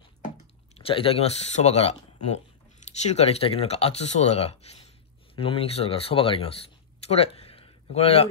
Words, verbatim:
じゃあ、いただきます。そばから。もう、汁からいきたいけど、なんか熱そうだから。飲みにくそうだから、そばからいきます。これ、この間、